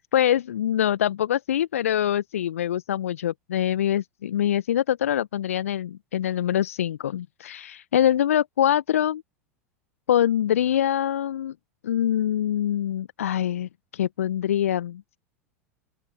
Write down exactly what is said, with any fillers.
Pues no, tampoco sí, pero sí, me gusta mucho. Eh, mi, vec- mi vecino Totoro lo pondría en el, en el número cinco. En el número cuatro pondría... mm, ay, ¿qué pondría?